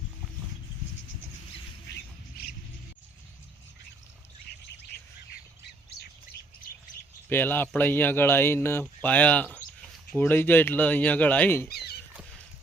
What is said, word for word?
પહેલાં આપણે અહીંયા આગળ આવીને પાયા ગોળાઈ જાય એટલે અહીંયા આગળ આવી